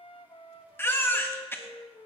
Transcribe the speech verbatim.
(no speech)